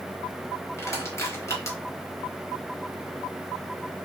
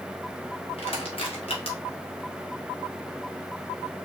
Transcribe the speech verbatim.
(no speech)